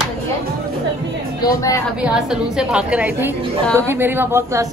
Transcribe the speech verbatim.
जो मैं अभी आज सलून से भाग कर आई थी क्योंकि मेरी वहाँ बहुत क्लास